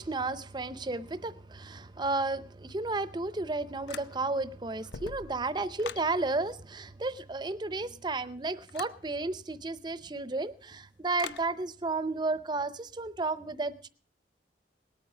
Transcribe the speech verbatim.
Krishna's friendship with a uh, you know, I told you right now with the coward boys, you know, that actually tell us that uh, in today's time, like what parents teaches their children, that that is from lower caste, just don't talk with that.